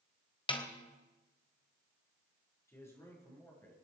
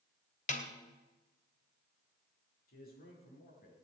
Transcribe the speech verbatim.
She has room for more critics.